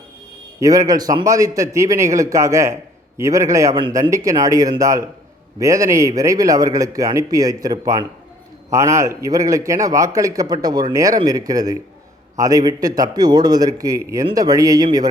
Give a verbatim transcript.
இவர்கள் சம்பாதித்த தீவினைகளுக்காக இவர்களை அவன் தண்டிக்க நாடியிருந்தால் வேதனையை விரைவில் அவர்களுக்கு அனுப்பி வைத்திருப்பான். ஆனால் இவர்களுக்கென வாக்களிக்கப்பட்ட ஒரு நேரம் இருக்கிறது. அதை விட்டு தப்பி ஓடுவதற்கு எந்த வழியையும் இவர்